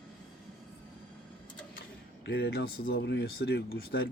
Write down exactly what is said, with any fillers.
غير اعلان صدابنا يسري قستال